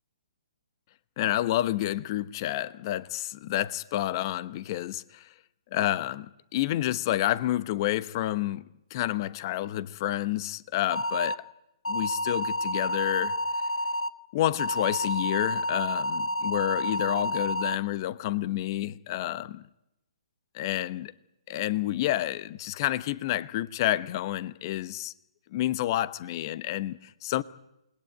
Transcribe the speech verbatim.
And I love a good group chat. That's that's spot on because, um, even just, like, I've moved away from kinda my childhood friends, uh, but we still get together once or twice a year, um, where either I'll go to them or they'll come to me, um, and and we yeah, just kinda keeping that group chat going is means a lot to me, and and some